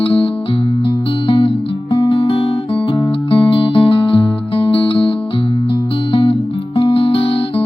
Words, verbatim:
(no speech)